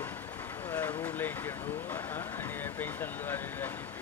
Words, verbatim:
రోడ్లు వేయించాడు అని పెన్షన్లు అది అని చెప్పి